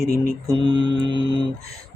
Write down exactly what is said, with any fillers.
இனிக்கும்